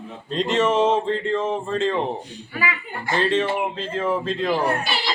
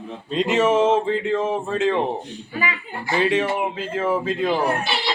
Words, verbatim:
video video video video video video